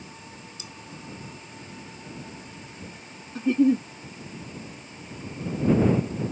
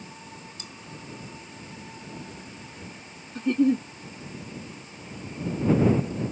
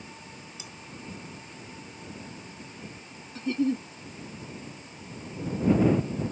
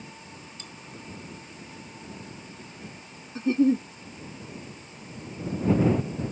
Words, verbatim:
(no speech)